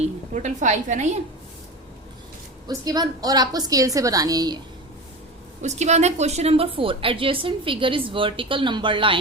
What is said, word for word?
Total five है ना ये। उसके बाद और आपको स्केल से बनानी है ये। उसके बाद है question number four, adjacent figure is vertical number line